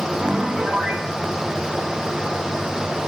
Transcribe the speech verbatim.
(no speech)